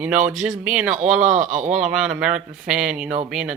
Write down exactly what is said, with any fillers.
You know, just being an all, uh, all around American fan, you know, being a